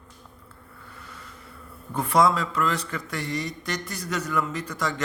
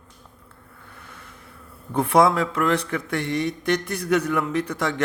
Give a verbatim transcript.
गुफा में प्रवेश करते ही तैंतीस गज लंबी तथा